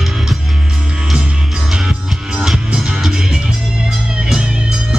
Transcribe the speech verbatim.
(no speech)